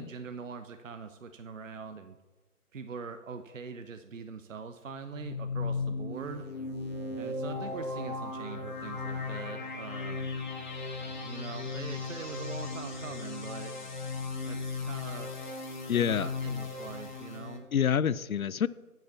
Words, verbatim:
Gender norms are kind of switching around and people are okay to just be themselves finally across the board. And so I think we're seeing some change with things like that. Um, you know, it, it, it was a long time coming, but that's kind of what Yeah. it looks like, you know? Yeah, I've been seeing that. So